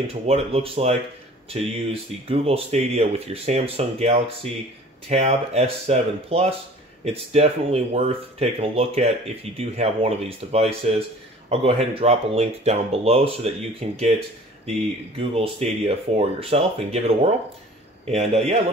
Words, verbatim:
into what it looks like to use the Google Stadia with your Samsung Galaxy Tab S seven Plus. It's definitely worth taking a look at if you do have one of these devices. I'll go ahead and drop a link down below so that you can get the Google Stadia for yourself and give it a whirl. And uh, yeah,